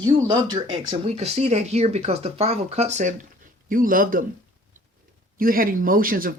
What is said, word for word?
You loved your ex, and we could see that here because the Five of Cups said you loved them. You had emotions of